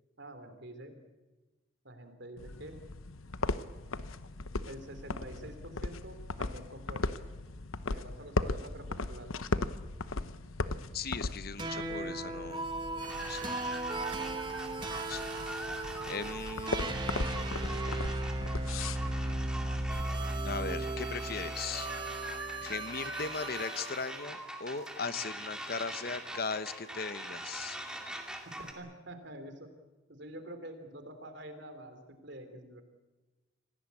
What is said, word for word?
Ah, bueno, aquí dice, la gente dice que el sesenta y seis por ciento no concuerda. Sí, es que si es mucha pobreza, no. Sí. Sí. Eh, a ver, ¿qué prefieres? ¿Gemir de manera extraña o hacer una cara fea cada vez que te vengas? Eso, eso yo creo que es otra página más triple X, bro.